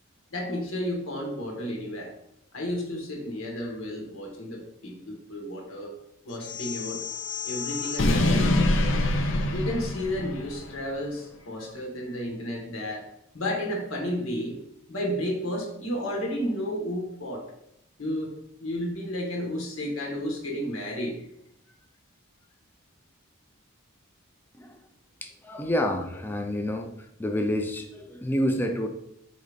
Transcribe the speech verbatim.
That mixture you can't bottle anywhere. I used to sit near the well watching the people pull water, gossiping about everything under the sun. You can see the news travels faster than the internet there, but in a funny way. By breakfast, you already know who fought. You you'll be like an who's sick and who's getting married. Yeah, and you know, the village news network